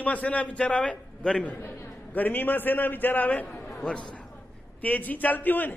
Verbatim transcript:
માં શેના વિચાર આવે? ગરમી. ગરમીમાં શેના વિચાર આવે? વર્ષા. તેજી ચાલતી હોય ને